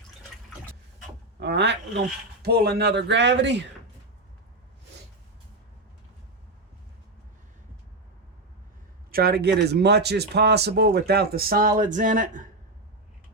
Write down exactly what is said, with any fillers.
All right, we're gonna pull another gravity. Try to get as much as possible without the solids in it.